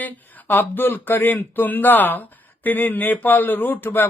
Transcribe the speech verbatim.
আব্দুল করিম তুন্দা তিনি নেপাল রুট